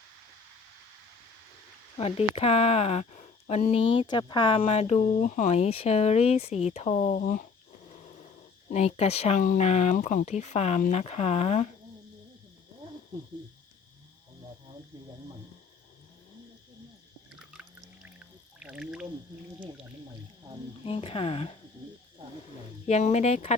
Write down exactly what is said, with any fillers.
สวัสดีค่ะวันนี้จะพามาดูหอยเชอรี่สีทองในกระชังน้ำของที่ฟาร์มนะคะนี่ค่ะยังไม่ได้คัด